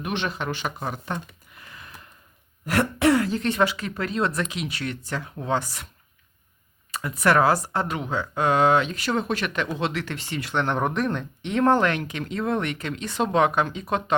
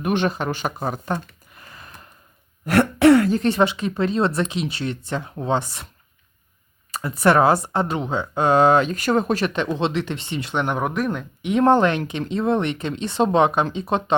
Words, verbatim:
Дуже хороша карта. Якийсь важкий період закінчується у вас. Це раз. А друге, е, якщо ви хочете угодити всім членам родини, і маленьким, і великим, і собакам, і котам,